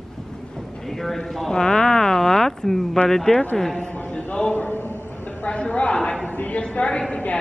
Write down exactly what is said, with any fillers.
Wow, that's what a difference. Pushes over. Put the pressure on. I can see you're starting to get